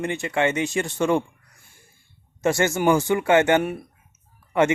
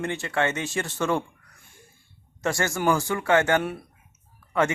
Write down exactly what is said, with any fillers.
जमिनीचे कायदेशीर स्वरूप तसेच महसूल कायद्यां